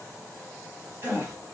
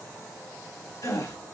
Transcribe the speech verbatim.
(no speech)